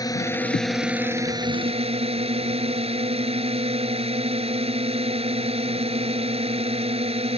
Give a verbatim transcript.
(no speech)